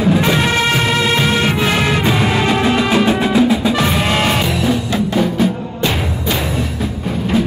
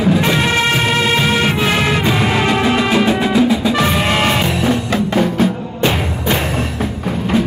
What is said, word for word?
(no speech)